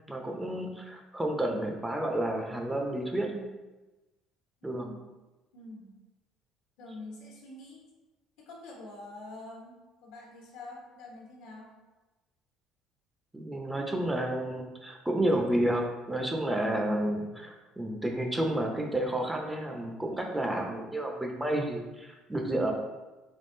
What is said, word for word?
mà cũng không cần phải quá gọi là hàn lâm lý thuyết ấy. Được. Ừ. Rồi mình sẽ suy nghĩ. Thế công việc của của bạn thì sao? Dạo này thế nào? Nói chung là cũng nhiều việc, nói chung là ừ, tình hình chung mà kinh tế khó khăn nên là cũng cắt giảm, nhưng mà mình may thì được dựa